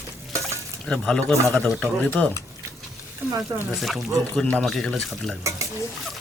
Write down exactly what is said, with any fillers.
এটা ভালো করে মাখাতে হবে, টক দিয়ে তো একটু দুধ করে না মাখিয়ে খেলে ছাদ লাগবে।